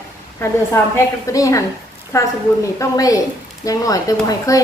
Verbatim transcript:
ถ้าเดือสามแพ็คตัวนี้หันถ้าสมบูรณ์นี่ต้องได้อย่างหน่อยแต่บุให้เคย